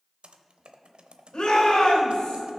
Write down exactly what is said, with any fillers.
(no speech)